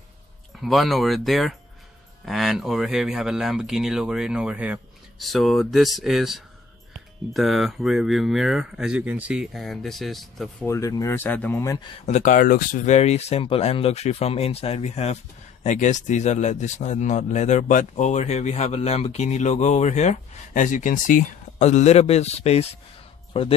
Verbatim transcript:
one over there, and over here we have a Lamborghini logo written over here. So this is the rear view mirror, as you can see, and this is the folded mirrors at the moment. The car looks very simple and luxury from inside. We have, I guess these are le this is not leather, but over here we have a Lamborghini logo over here, as you can see. A little bit of space for this.